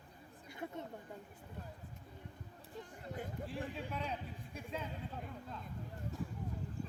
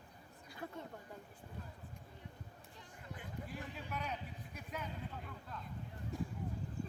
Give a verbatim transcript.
Какой Богдан старается? Иди вперед, ты специально не попробовал.